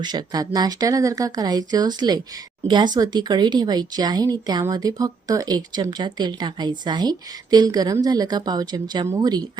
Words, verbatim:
शकतात. नाश्त्याला जर का करायचे असले गॅसवरती कढई ठेवायची आहे आणि त्यामध्ये फक्त एक चमचा तेल टाकायचं आहे. तेल गरम झालं का पाव चमचा मोहरी